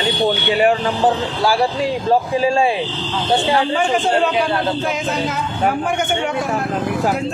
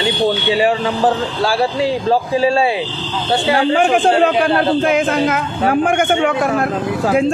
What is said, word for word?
आणि फोन केल्यावर नंबर लागत नाही, ब्लॉक केलेला आहे. कसं काय नंबर कसं ब्लॉक करणार तुमचा हे सांगा. नंबर कसं ब्लॉक करणार.